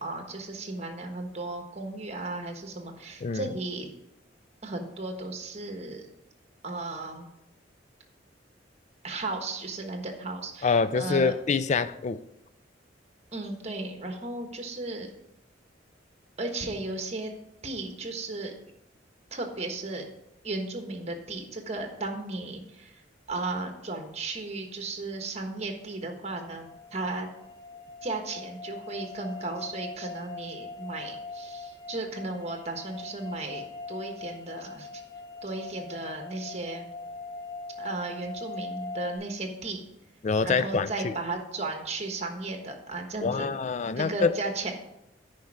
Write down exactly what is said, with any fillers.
啊、就是西马那很多公寓啊，还是什么，这嗯里很多都是呃 house，就是 landed house，呃，就是呃地下物。嗯对，然后就是而且有些地就是特别是原住民的地，这个当你啊、转去就是商业地的话呢，它价钱就会更高，所以可能你买，就是可能我打算就是买多一点的，多一点的那些呃原住民的那些地，然后再然后转去。再把它转去商业的啊，这样子哇，那个那个价钱。